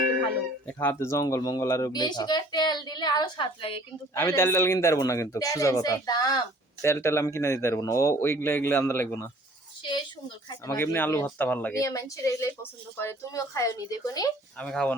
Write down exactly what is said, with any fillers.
ভালো খাওয়াতে জঙ্গল মঙ্গল আর বেশি করে তেল দিলে আরো স্বাদ লাগে কিন্তু আমি তেল তেল কিনতে পারবো না কিন্তু সোজা কথা দাম তেল তেল আমি কিনে দিতে পারবো না ও ওইগুলা এগুলা আনতে লাগবে না সেই সুন্দর খাইতে আমাকে এমনি আলু ভর্তা ভালো লাগে মেয়ে মানুষের এগুলাই পছন্দ করে তুমিও খায়ও নি দেখো নি আমি খাবো